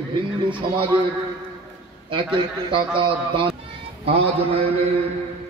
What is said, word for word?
হিন্দু সমাজের এক এক টাকা দান আজ মেনে